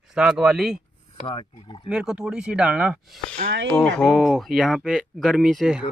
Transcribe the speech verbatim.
साग वाली साग मेरे को थोड़ी सी डालना। ओहो यहाँ पे गर्मी से